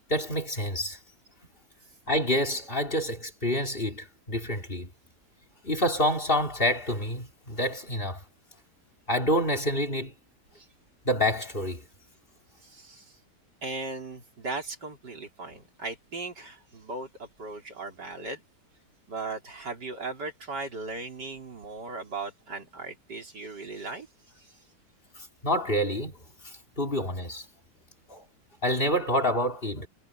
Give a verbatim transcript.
That makes sense. I guess I just experience it differently. If a song sounds sad to me, that's enough. I don't necessarily need the backstory. And that's completely fine. I think both approach are valid. But have you ever tried learning more about an artist you really like? Not really, to be honest. I'll never thought about it.